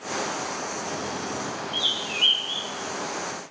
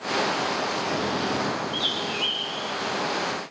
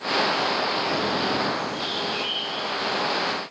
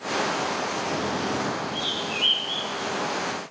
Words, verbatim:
(no speech)